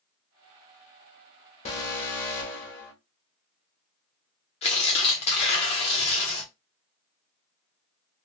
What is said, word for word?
(no speech)